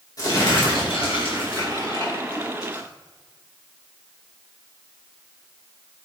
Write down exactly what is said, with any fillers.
(no speech)